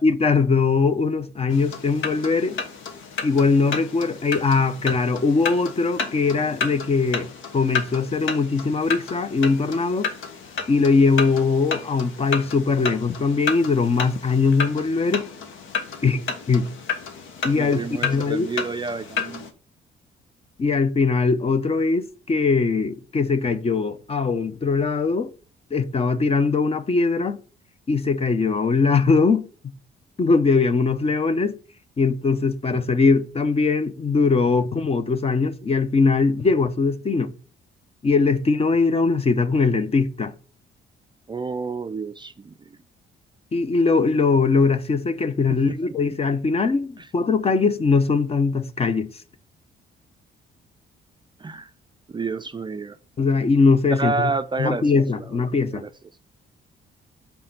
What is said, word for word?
y tardó unos años en volver. Igual no recuerdo. eh, ah, claro, hubo otro que era de que comenzó a hacer muchísima brisa y un tornado y lo llevó a un país súper lejos también y duró más años en volver. Y al final, y al final otro es que, que se cayó a otro lado, estaba tirando una piedra y se cayó a un lado donde habían unos leones y entonces para salir también duró como otros años y al final llegó a su destino. Y el destino era una cita con el dentista. Oh, Dios mío. Y, y lo, lo, lo gracioso es que al final el dentista dice, al final cuatro calles no son tantas calles. Dios mío. O sea, y no sé, siempre Está, está una gracioso, pieza, la una verdad, está pieza. gracioso.